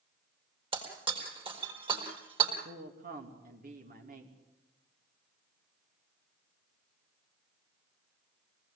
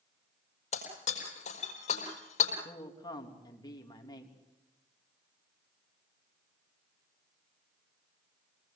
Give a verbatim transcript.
Who will come and be my mate?